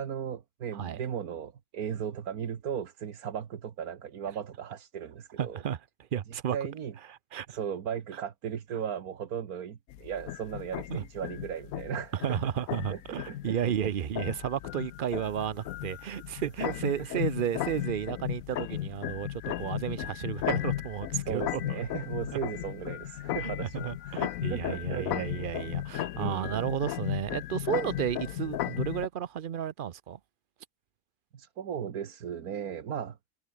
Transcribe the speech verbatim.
あのね、はい。デモの映像とか見ると、普通に砂漠とかなんか岩場とか走ってるんですけど、いや、実砂漠。際に、そう、バイク買ってる人はもうほとんどい、いや、そんなのやる人いち割ぐらいみたいな。いやいやいやいや、砂漠という会話はなくて、せ、せ、せいぜい、せいぜい田舎に行った時に、あの、ちょっとこう、あぜ道走るぐらいだろうと思うんですけど。そうですね。もうせいぜいそんぐらいです。私も。いやいやいやいやいや。ああ、なるほどっすね。えっと、そういうのっていつ、どれぐらいから始められたんですか？そうですね。まあ、